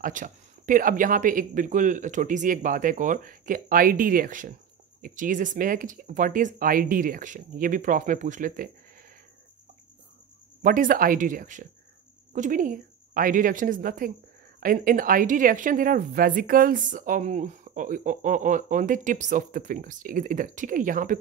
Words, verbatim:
अच्छा, फिर अब यहाँ पे एक बिल्कुल छोटी सी एक बात है एक और कि आईडी रिएक्शन, एक चीज़ इसमें है कि व्हाट इज़ आईडी रिएक्शन, ये भी प्रॉफ में पूछ लेते हैं। What is the ID reaction? कुछ भी नहीं है। ID reaction is nothing. In in ID reaction there are vesicles on the tips of the fingers, इधर, ठीक है, यहाँ पे